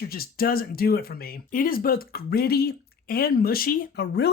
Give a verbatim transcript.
just doesn't do it for me. It is both gritty and mushy. A really